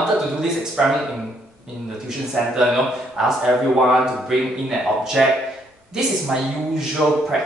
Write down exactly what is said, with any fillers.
I wanted to do this experiment in, in the tuition center, you know. I asked everyone to bring in an object. This is my usual practice.